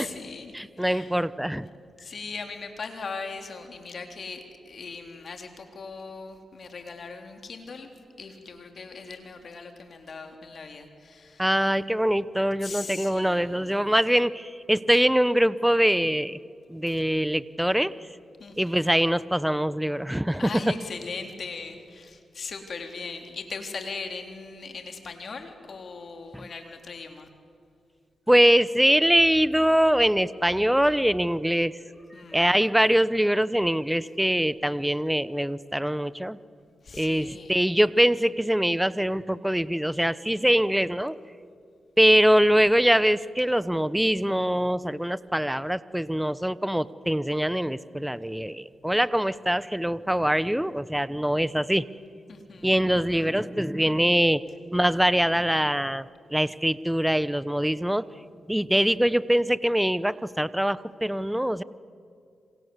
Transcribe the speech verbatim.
Sí, No importa. sí, a mí me pasaba eso. Y mira que em, hace poco me regalaron un Kindle y yo creo que es el mejor regalo que me han dado en la vida. Ay, qué bonito. Yo no tengo uno de esos. Yo más bien estoy en un grupo de, de lectores y pues ahí nos pasamos libros. Ay, excelente. Súper bien. ¿Y te gusta leer en, en español o, o en algún otro idioma? Pues he leído en español y en inglés. Eh, Hay varios libros en inglés que también me, me gustaron mucho. Este, Sí. y yo pensé que se me iba a hacer un poco difícil. O sea, sí sé inglés, ¿no? Pero luego ya ves que los modismos, algunas palabras, pues no son como te enseñan en la escuela de hola, ¿cómo estás? Hello, how are you? O sea, no es así. Y en los libros, pues viene más variada la, la escritura y los modismos. Y te digo, yo pensé que me iba a costar trabajo, pero no, o sea,